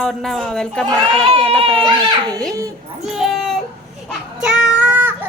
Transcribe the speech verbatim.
ಅವ್ರನ್ನ ವೆಲ್ಕಮ್ ಮಾಡ್ಕೊಳ್ಳೋಕ್ಕೆ ಎಲ್ಲ ತಯಾರಿ ಮಾಡ್ತಿದ್ದೀವಿ.